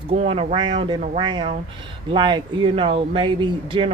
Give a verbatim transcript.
going around and around, like, you know, maybe general